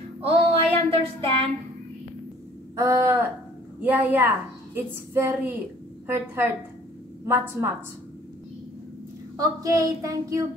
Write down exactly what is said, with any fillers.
Oh, I understand. Uh, yeah, yeah. It's very hurt, hurt. Much, much. Okay, thank you.